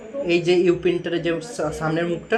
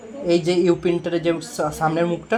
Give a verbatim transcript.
এই যে ইউ প্রিন্টারের যে সামনের মুখটা